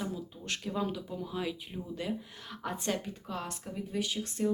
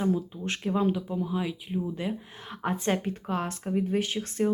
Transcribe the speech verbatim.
самотужки, вам допомагають люди, а це підказка від вищих сил.